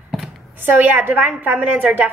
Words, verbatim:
So yeah, divine feminines are definitely